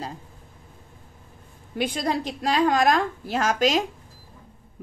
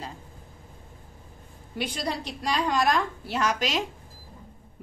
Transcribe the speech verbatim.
मिश्रधन कितना है हमारा यहाँ पे